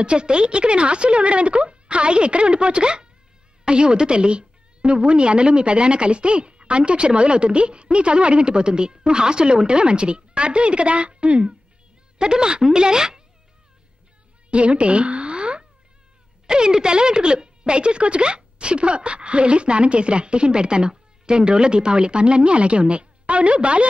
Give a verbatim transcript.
వచ్చేస్తే ఇక నేను హాస్టల్లో ఉండడం ఎందుకు? హాయిగా ఇక్కడే ఉండిపోవచ్చుగా. అయ్యో వద్దు తల్లి, నువ్వు నీ అన్నలు మీ పెదనాన్న కలిస్తే అంత్యాక్షరం మొదలవుతుంది, నీ చదువు అడుగంటిపోతుంది. నువ్వు హాస్టల్లో ఉంటమే మంచిది. అర్థమైంది కదా? పెద్దమ్మా ఇలారా. ఏమిటే? రెండు తెల్ల వెంట్రుకలు దయచేసుకోవచ్చుగా. వెళ్ళి స్నానం చేసిరా, టిఫిన్ పెడతాను. రెండు రోజుల దీపావళి పనులన్నీ అలాగే ఉన్నాయి. అవును బాలు